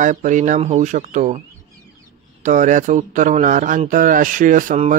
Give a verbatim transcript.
काय परिणाम होऊ शकतो? तर याचं उत्तर होणार आंतरराष्ट्रीय संबंध